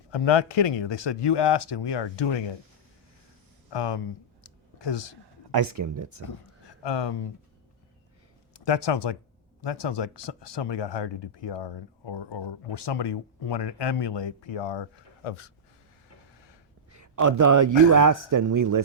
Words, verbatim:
I'm not kidding you. They said, you asked and we are doing it. Um, because I skimmed it, so. Um, that sounds like that sounds like somebody got hired to do P R, and, or or or somebody wanted to emulate P R of. Uh, the you asked and we listened.